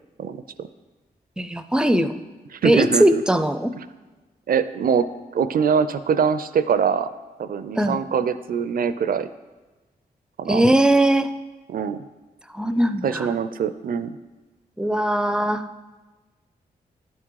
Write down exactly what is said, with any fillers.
友達と。え、やばいよ。え、いつ行ったの？え、もう沖縄着弾してから多分に、うん。さんかげつめくらいかな。ええうん。ー、そうなん最初のだ。夏。うん。うわ